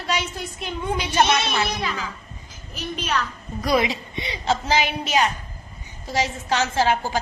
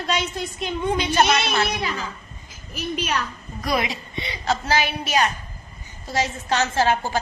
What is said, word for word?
Guys तो इसके मुंह में चपाट मार दूंगी मैं। इंडिया। गुड, अपना इंडिया। तो गाइस इसका आंसर आपको पता